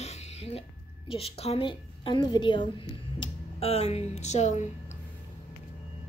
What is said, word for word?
just comment on the video. Um, so